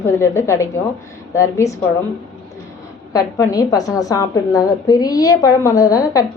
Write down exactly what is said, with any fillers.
இதுலேருந்து கிடைக்கும். தர்பீஸ் பழம் கட் பண்ணி பசங்க சாப்பிட்டுருந்தாங்க. பெரிய பழம் பண்ணதுனால கட்